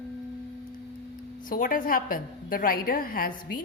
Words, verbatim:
So what has happened? The rider has been